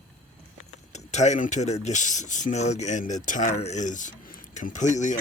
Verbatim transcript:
tighten them till they're just snug and the tire is completely